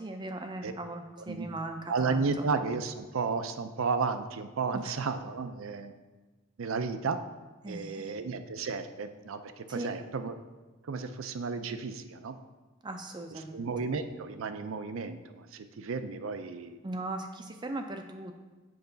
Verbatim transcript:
Sì, è vero, eh, E cavolo, sì, mi manca alla mia tanto. età che io sto un po' sto un po' avanti, un po' avanzato, no, ehm, nella vita, ehm, niente serve, no, perché poi sai è Sì, proprio come se fosse una legge fisica, no, se stai in assolutamente. movimento rimani in movimento, ma se ti fermi poi No, s chi si ferma per tu